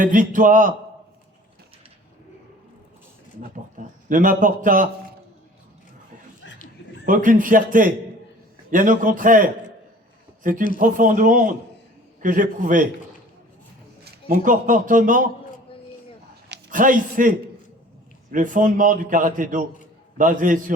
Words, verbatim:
Cette victoire ne m'apporta aucune fierté. Bien au contraire, c'est une profonde honte que j'éprouvais. Mon comportement trahissait le fondement du karaté-do, basé sur